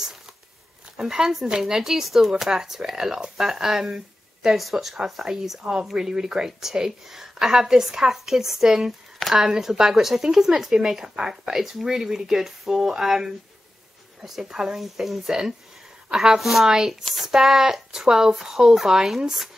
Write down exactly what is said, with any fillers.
and pens and things. And I do still refer to it a lot, but um, those swatch cards that I use are really, really great too. I have this Cath Kidston um, little bag, which I think is meant to be a makeup bag, but it's really, really good for um, putting colouring things in. I have my spare twelve Holbeins.